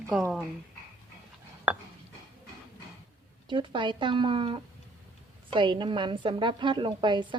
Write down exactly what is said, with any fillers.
ก่อนจุดไฟตั้งหม้อใส่น้ำมันสำหรับผัดลงไปสัก